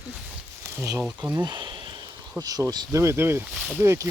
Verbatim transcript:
Жалко, ну хоч щось. Диви, диви, а диви, які